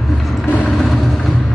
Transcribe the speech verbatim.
(no speech)